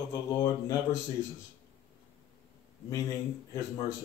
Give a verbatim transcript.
of the Lord never ceases, meaning his mercy.